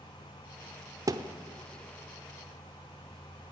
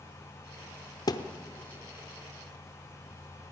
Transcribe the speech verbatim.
(no speech)